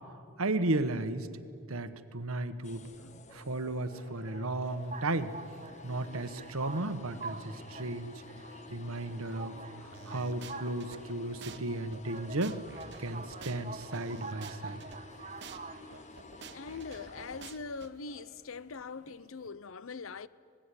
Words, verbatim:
I realized that tonight would follow us for a long time, not as trauma, but as a strange reminder of how close curiosity and danger can stand side by side. And uh, as uh, we stepped out into normal life,